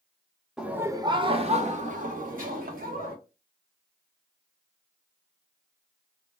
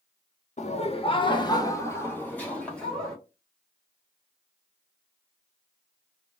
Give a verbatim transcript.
(no speech)